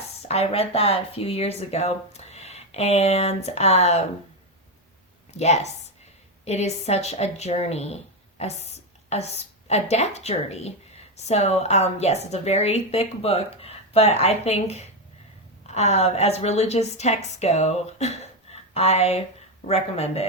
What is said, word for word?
I read that a few years ago. And um, yes, it is such a journey, a, a, a death journey. So um, yes, it's a very thick book, but I think uh, as religious texts go, I recommend it.